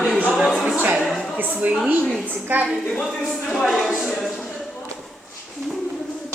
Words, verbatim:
Дуже надзвичайно, такі своєрідні, цікаві.